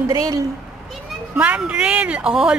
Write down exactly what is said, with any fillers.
Mandrill. Mandrill. Oh,